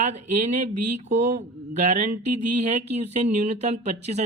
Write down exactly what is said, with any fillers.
बाद ए ने बी को गारंटी दी है कि उसे न्यूनतम पच्चीस